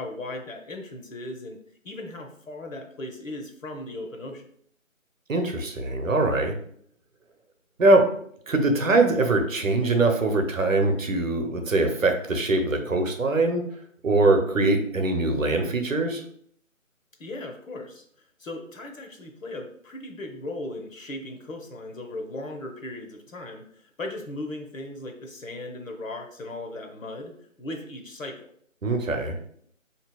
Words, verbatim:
how wide that entrance is, and even how far that place is from the open ocean. Interesting. All right. Now, could the tides ever change enough over time to, let's say, affect the shape of the coastline or create any new land features? Yeah, of course. So tides actually play a pretty big role in shaping coastlines over longer periods of time by just moving things like the sand and the rocks and all of that mud with each cycle. Okay.